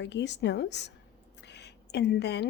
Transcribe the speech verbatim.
Corgi's nose. And then